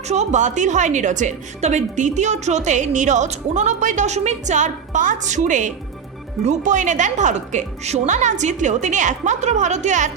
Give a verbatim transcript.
Throw বাতিল হয় নীরজের, তবে দ্বিতীয় থ্রোতে নীরজ উননব্বই দশমিক চার পাঁচ ছুড়ে রূপো এনে দেন ভারতকে। সোনা না জিতলেও তিনি একমাত্র ভারতীয়